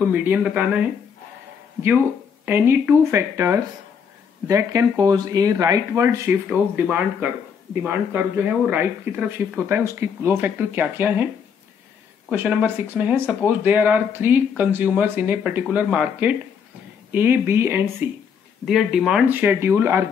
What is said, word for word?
तो मीडियन बताना है। Give any two factors that can cause A rightward shift of demand curve. Demand curve जो है वो राइट की तरफ शिफ्ट होता है, उसके दो फैक्टर क्या क्या हैं। क्वेश्चन नंबर सिक्स में है, suppose there are three consumers in a particular market A, B and C, their demand schedule are